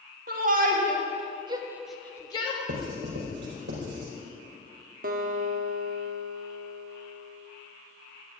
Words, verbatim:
How are you? Get, get up.